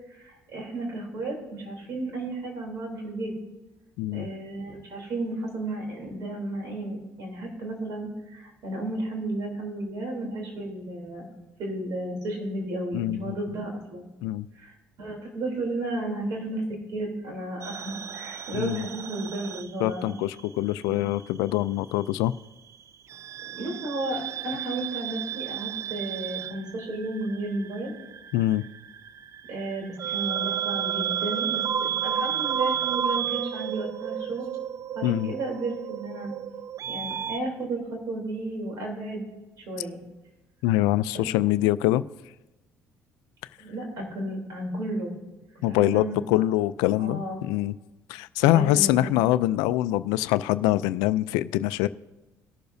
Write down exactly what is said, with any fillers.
احنا كاخوات مش عارفين اي حاجة عن بعض في البيت. مم. آه، مش عارفين حصل مع ده مع ايه، يعني حتى مثلا انا امي الحمد لله الحمد لله ملهاش في ال في السوشيال ميديا قوي، هو مم. ضدها اصلا. مم. فتفضل تقول لنا انا هكلم نفسي كتير، انا اللي هو مم. بتحسسنا بالذنب اللي تقعد هو. تنكشكوا كل شوية وتبعدوا عن الموضوع ده، صح؟ بص هو انا حاولت على نفسي، قعدت خمستاشر يوم من غير موبايل. مم. آه، بس كان الموضوع صعب جدا، بس الحمد لله الحمد لله ما كانش عندي وقتها الشغل، فعشان مم. كده قدرت ان انا يعني اخد الخطوة دي وابعد شوية. أيوة، عن السوشيال بس ميديا وكده. لا كان عن كله، حتى موبايلات مثلا بكله والكلام ده. اه مم. بس احنا يعني بحس ان مثلا احنا اه من اول ما بنصحى لحد ما بننام في ايدينا شات.